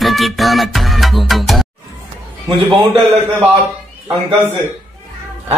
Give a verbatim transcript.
मुझे बहुत डर लगता है बाप अंकल से।